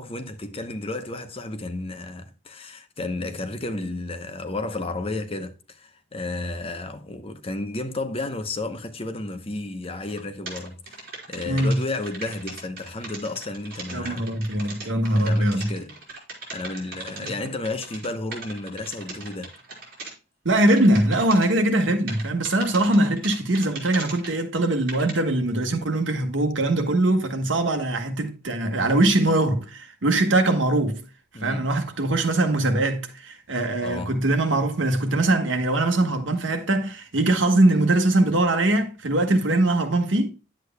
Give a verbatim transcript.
وانت بتتكلم دلوقتي، واحد صاحبي كان كان كان ركب ال- ورا في العربيه كده. آه، وكان جيم طب يعني، والسواق ما خدش باله ان في عيل راكب ورا. آه، الواد امم. وقع واتبهدل. فانت الحمد لله اصلا ان انت يا ما نهار ابيض، يا ما نهار تعملتش ابيض. كده. انا من ال- يعني انت ما عشتش بقى الهروب من المدرسه والجو ده. لا هربنا، لا هو احنا كده كده هربنا فاهم، بس انا بصراحه ما هربتش كتير زي ما قلت لك، انا كنت ايه الطالب المؤدب اللي المدرسين كلهم بيحبوه الكلام ده كله، فكان صعب على حته يعني على وشي ان هو يهرب. الوش بتاعي كان معروف فاهم. انا مم. واحد كنت بخش مثلا مسابقات، آه، آه، اه. كنت دايما معروف من الناس. كنت مثلا يعني لو انا مثلا هربان في حته، يجي حظي ان المدرس مثلا بيدور عليا في الوقت الفلاني اللي انا هربان فيه،